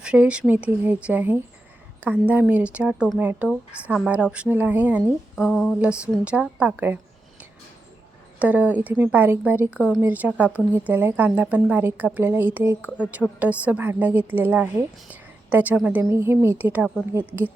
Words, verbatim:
Fresh मेथी घ्यायची आहे, कांदा, मिरच्या, टोमॅटो, सांबार ऑप्शनल आहे, आणि लसूणच्या पाकळ्या. तर इथे मी बारीक बारीक मिरच्या कापून घेतलेल्या आहे, कांदा पण बारीक कापलेला आहे. इथे एक छोटंसं भांडं घेतलेलं आहे, त्याच्यामध्ये मी हे मेथी टाकून घेत घेत